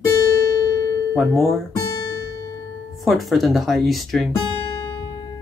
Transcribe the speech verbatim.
One more. Fourth fret on the high E string.